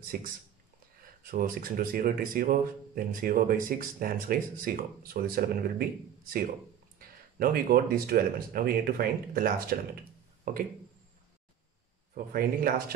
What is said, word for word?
six. So six into zero, it is zero, then zero by six, the answer is zero. So this element will be zero. Now we got these two elements. Now we need to find the last element. Okay. For finding last